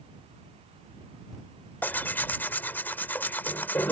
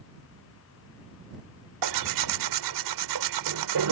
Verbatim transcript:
(no speech)